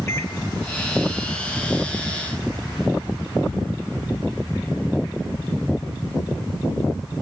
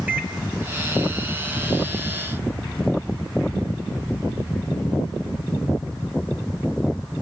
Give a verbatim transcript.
(no speech)